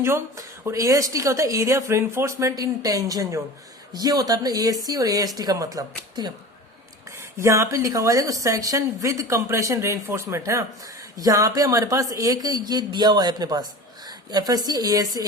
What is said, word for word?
Zone, और AST क्या होता है, area of reinforcement in tension zone. ये होता है अपने एएससी और एएसटी का मतलब, ठीक है। यहाँ पे लिखा हुआ है देखो सेक्शन विद कंप्रेशन रेनफोर्समेंट है ना, यहाँ पे हमारे पास एक ये दिया हुआ है अपने पास एफएससी एएससी